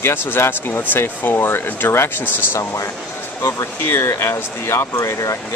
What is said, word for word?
Guest was asking, let's say, for directions to somewhere. Over here, as the operator, I can